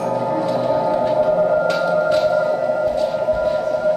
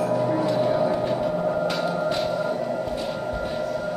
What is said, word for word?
(no speech)